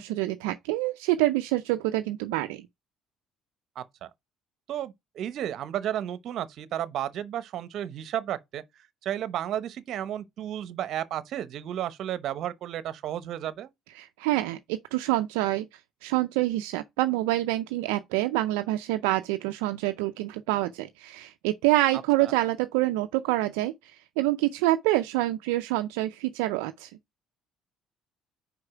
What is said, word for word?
যদি থাকে সেটার বিশ্বাসযোগ্যতা কিন্তু বাড়ে। আচ্ছা। তো এই যে আমরা যারা নতুন আছি তারা বাজেট বা সঞ্চয়ের হিসাব রাখতে চাইলে বাংলাদেশে কি এমন টুলস বা অ্যাপ আছে যেগুলো আসলে ব্যবহার করলে এটা সহজ হয়ে যাবে? হ্যাঁ, একটু সঞ্চয়, সঞ্চয় হিসাব বা মোবাইল ব্যাংকিং অ্যাপে বাংলা ভাষায় বাজেট ও সঞ্চয় টুল কিন্তু পাওয়া যায়। এতে আয় আচ্ছা। খরচ আলাদা করে নোটও করা যায় এবং কিছু অ্যাপে স্বয়ংক্রিয় সঞ্চয় ফিচারও আছে।